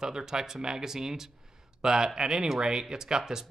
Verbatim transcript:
other types of magazines. But at any rate, it's got this